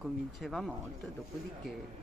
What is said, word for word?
Convinceva molto e dopodiché